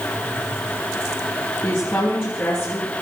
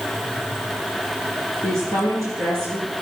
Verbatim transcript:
He's coming to dress you.